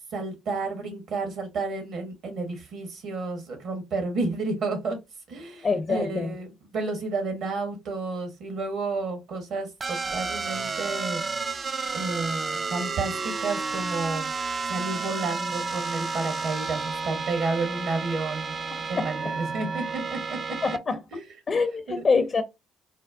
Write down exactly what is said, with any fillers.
saltar, brincar, saltar en, en- en edificios, romper vidrios, Exacto. eh, velocidad en autos y luego cosas totalmente eh, fantásticas como salir volando con el paracaídas, estar pegado en un avión. Qué mal. Exacto.